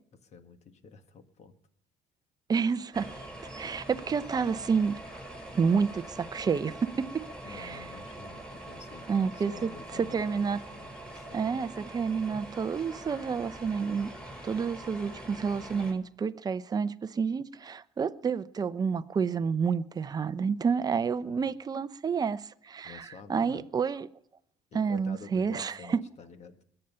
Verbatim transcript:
Você é muito direto ao ponto. Exato. É porque eu tava assim, muito de saco cheio. É, porque você, você termina. É, você termina todos os seus relacionamentos, todos os seus últimos relacionamentos por traição. É tipo assim, gente, eu devo ter alguma coisa muito errada. Então, aí eu meio que lancei essa. Aí hoje. É, lancei essa. Tá ligado?